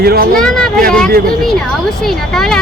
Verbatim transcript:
Hero হবো, তুই এখন বিয়ে করবি না? অবশ্যই না। তাহলে